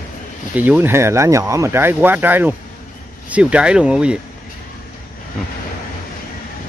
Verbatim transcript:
Cái dúi này là lá nhỏ mà trái quá trái luôn, siêu trái luôn quý vị.